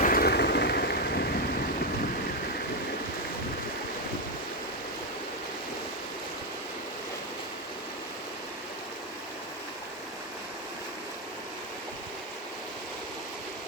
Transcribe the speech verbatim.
(no speech)